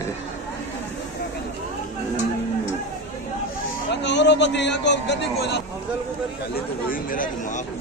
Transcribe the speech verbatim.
गड्डी को मेरा दिमाग